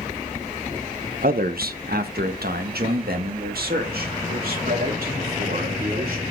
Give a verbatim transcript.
Others, after a time, joined them in their search, and were spread out to the floor of the ocean.